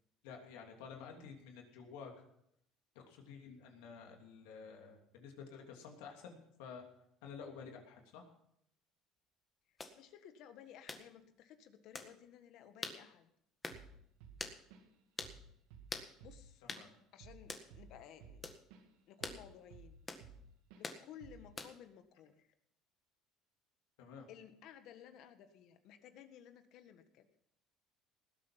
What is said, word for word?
لأ، يعني طالما أنتِ من الجواك تقصدين أن ال بالنسبة لك الصمت أحسن، فأنا لا أبالي أحد، صح؟ مش فكرة لا أبالي أحد، هي ما بتتاخدش بالطريقة دي إن أنا لا أبالي أحد. بُص، تمام. عشان نبقى نكون موضوعيين، لكل مقام مقال. تمام. القعدة اللي أنا قاعدة فيها محتاجاني إن أنا أتكلم، أتكلم.